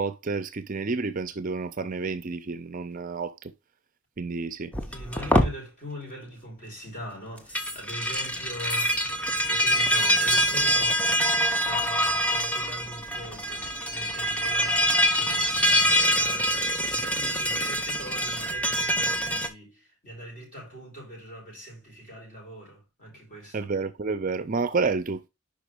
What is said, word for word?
Potter scritti nei libri, penso che dovevano farne venti di film, non otto. Quindi sì. Sì, ma io vedo più a livello di complessità, no? Ad esempio, che ne so, di andare dritto al punto per, per semplificare il lavoro, anche questo. È vero, quello è vero. Ma qual è il tuo